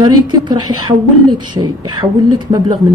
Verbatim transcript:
شريكك راح يحول لك شيء، يحول لك مبلغ من